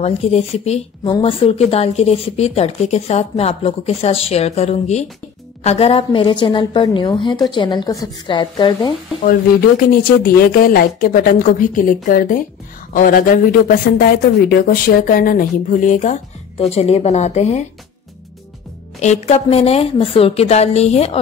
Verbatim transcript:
चावल की रेसिपी, मूंग मसूर की दाल की रेसिपी तड़के के साथ मैं आप लोगों के साथ शेयर करूंगी। अगर आप मेरे चैनल पर न्यू हैं तो चैनल को सब्सक्राइब कर दें और वीडियो के नीचे दिए गए लाइक के बटन को भी क्लिक कर दें। और अगर वीडियो पसंद आए तो वीडियो को शेयर करना नहीं भूलिएगा। तो चलिए बनाते हैं। एक कप मैंने मसूर की दाल ली है और